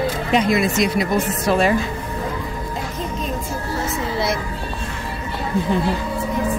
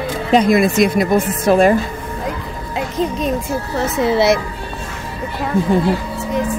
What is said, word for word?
Yeah, you want to see if Nibbles is still there? Like, I keep getting too close to like the camera.